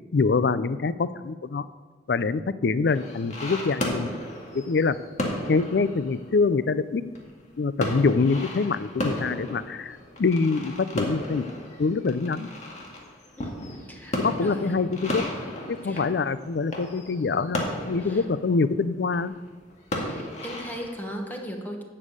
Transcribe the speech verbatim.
dựa vào những cái có sẵn của nó và để nó phát triển lên thành một cái quốc gia như vậy. Thì có nghĩa là ngay, ngay từ ngày xưa người ta đã biết tận dụng những cái thế mạnh của người ta để mà đi phát triển theo hướng rất là đúng đắn. Nó cũng là cái hay của Trung Quốc, chứ không phải là không phải là cái cái, cái dở đâu. Như Trung Quốc là có nhiều cái tinh hoa. Em thấy có có nhiều câu